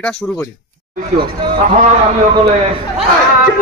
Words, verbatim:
এটা শুরু করি।